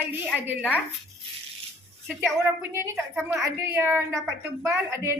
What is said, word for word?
Kali adalah setiap orang punya ni tak sama, ada yang dapat tebal, ada yang